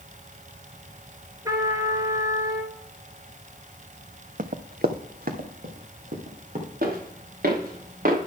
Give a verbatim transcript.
(no speech)